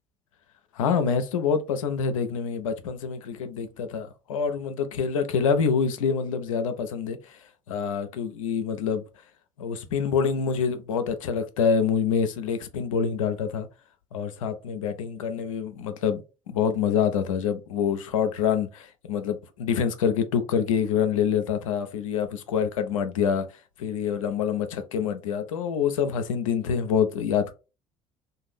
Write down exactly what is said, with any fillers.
हाँ, मैच तो बहुत पसंद है देखने में, बचपन से मैं क्रिकेट देखता था। और मतलब खेला खेला भी हूँ, इसलिए मतलब ज़्यादा पसंद है। आ, क्योंकि मतलब वो स्पिन बॉलिंग मुझे बहुत अच्छा लगता है, मुझ में लेग स्पिन बॉलिंग डालता था। और साथ में बैटिंग करने में मतलब बहुत मज़ा आता था, जब वो शॉर्ट रन मतलब डिफेंस करके टुक करके एक रन ले लेता था, फिर या फिर स्क्वायर कट मार दिया, फिर ये लंबा लंबा छक्के मार दिया, तो वो सब हसीन दिन थे, बहुत याद।